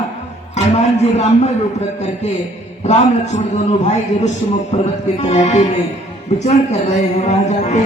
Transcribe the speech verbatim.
हनुमान जी ब्राह्मण रूप रख करके राम लक्ष्मण दोनों भाई जी ऋषिमुख पर्वत के तलहटी में विचरण कर रहे हैं। वहां जाते